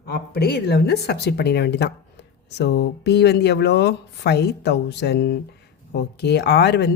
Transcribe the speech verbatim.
அப்படியே இதில் வந்து சப்ஸ்டிட் பண்ணிட வேண்டியதான். ஸோ பி வந்து எவ்வளோ ஃபைவ் தௌசண்ட். ஓகே, ஆர் வந்து